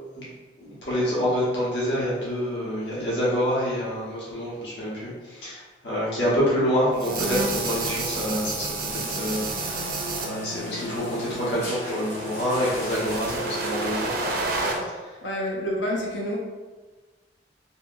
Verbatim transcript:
Pour les randonnées dans le désert, il y a deux, il y a, il y a Zagora et un autre nom, je me souviens plus, euh, qui est un peu plus loin. Donc peut-être pour les pigeons, ça, ça serait peut-être. Euh, ouais, c'est parce qu'il faut compter trois quatre jours pour, pour un et pour Zagora, c'est parce que Ouais, le problème c'est que nous,